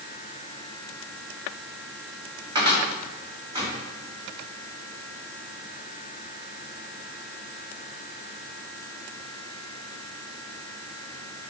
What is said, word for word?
(no speech)